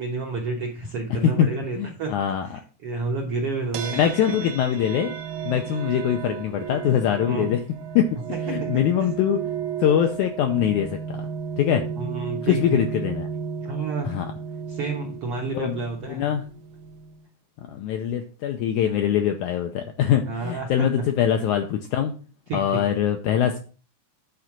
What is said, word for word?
Minimum budget एक set करना पड़ेगा नहीं हाँ तो ये हम लोग गिरे हुए लोग हैं। मैक्सिमम तू कितना भी दे ले, मैक्सिमम मुझे कोई फर्क नहीं पड़ता, तू हजारों भी दे दे मिनिमम तू सौ से कम नहीं दे सकता, ठीक है? कुछ भी खरीद के देना। हाँ सेम तुम्हारे लिए भी अप्लाई होता है ना? हाँ मेरे लिए चल ठीक है, मेरे लिए भी अप्लाई होता है चल मैं तुझसे पहला सवाल पूछता हूँ और पहला